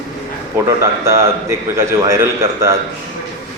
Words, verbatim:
Photo टाकतात, एकमेकाचे viral करतात.